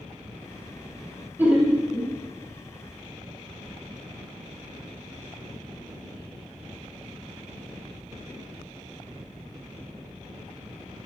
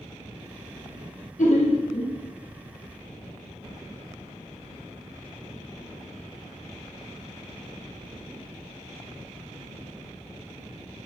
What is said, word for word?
(no speech)